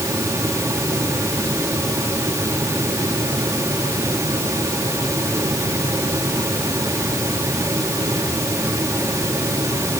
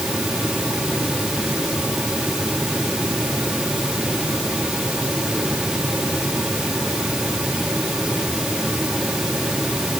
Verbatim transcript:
(no speech)